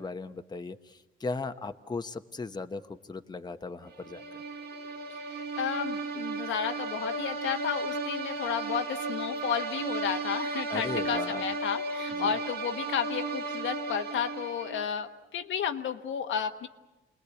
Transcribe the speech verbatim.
बारे में बताइए, क्या आपको सबसे ज़्यादा खूबसूरत लगा था वहाँ पर जाकर? अम, नज़ारा तो बहुत ही अच्छा था, उस दिन थोड़ा बहुत स्नोफॉल भी हो रहा था, अरे ठंड का वाह! समय था जी। और तो वो भी काफ़ी एक खूबसूरत पल था तो अ, फिर भी हम लोग वो अ, अपनी